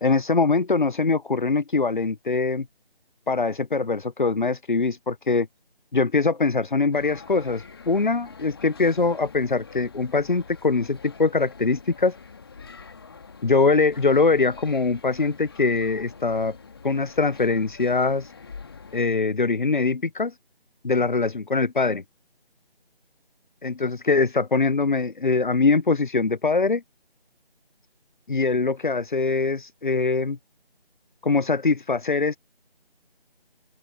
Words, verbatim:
En este momento no se me ocurre un equivalente para ese perverso que vos me describís, porque yo empiezo a pensar son en varias cosas. Una es que empiezo a pensar que un paciente con ese tipo de características, yo, vele- yo lo vería como un paciente que está con unas transferencias eh, de origen edípicas de la relación con el padre. Entonces, que está poniéndome eh, a mí en posición de padre y él lo que hace es eh, como satisfacer